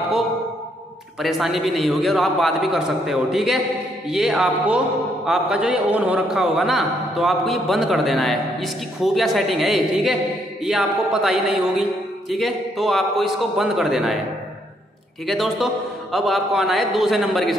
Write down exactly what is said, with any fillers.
आपको परेशानी भी नहीं होगी और आप बात भी कर सकते हो। ठीक है, ये आपको आपका जो ये ऑन हो रखा होगा ना, तो आपको ये बंद कर देना है। इसकी खूबिया सेटिंग है ये। ठीक है, ये आपको पता ही नहीं होगी। ठीक है, तो आपको इसको बंद कर देना है। ठीक है दोस्तों, अब आपको आना है दूसरे नंबर की